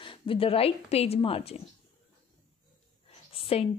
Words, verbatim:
with the right page margin. Center